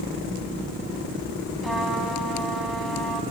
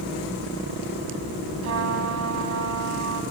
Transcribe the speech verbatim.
(no speech)